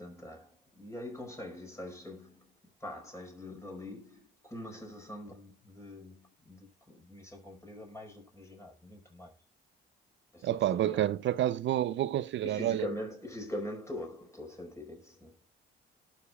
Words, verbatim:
tentar. E aí consegues, e sais, pá, sais de, dali com uma sensação de, de, de missão cumprida mais do que no ginásio, muito mais. Opa, bacana, por acaso vou, vou considerar. E fisicamente, olha... e fisicamente estou, estou a sentir isso, né?